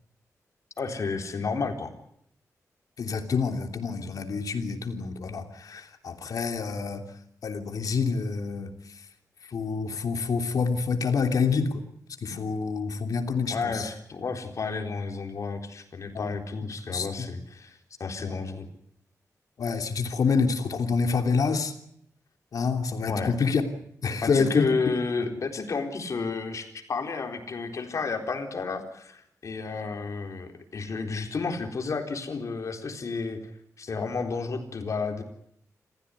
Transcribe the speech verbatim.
Ah, c'est c'est normal, quoi. Exactement, exactement. Ils ont l'habitude et tout, donc voilà. Après, euh, ouais, le Brésil, euh, faut, faut, faut, faut, faut être là-bas avec un guide, quoi. Parce qu'il faut, faut bien connaître, je Ouais, pense. faut, ouais, faut pas aller dans les endroits que tu connais pas et Voilà. tout, parce que là-bas, Si, c'est c'est assez ouais. dangereux. Ouais, si tu te promènes et tu te retrouves dans les favelas, hein, ça va être Ouais. compliqué. Bah, Ça tu va sais être compliqué. que, bah, tu sais qu'en plus, euh, je, je parlais avec euh, quelqu'un il y a pas longtemps, là, et, euh, et je, lui- justement, je lui ai posé la question de est-ce que c'est c'est vraiment dangereux de te balader?